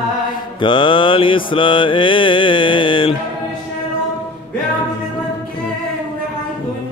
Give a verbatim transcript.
Kal Yisrael.